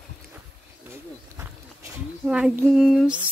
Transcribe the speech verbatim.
Laguinhos.